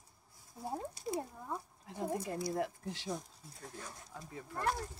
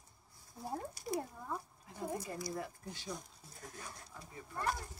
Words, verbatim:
I don't think any of that's going to show up on video. I'm being proud.